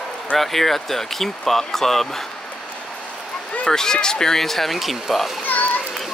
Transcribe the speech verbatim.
We're out here at the Kimbap Club. First experience having kimbap.